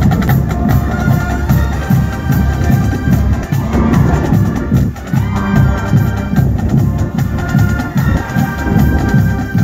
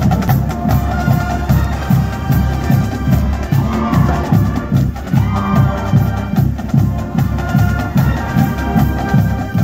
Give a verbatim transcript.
(no speech)